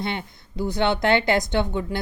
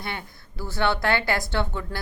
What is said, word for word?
हैं। दूसरा होता है टेस्ट ऑफ गुडनेस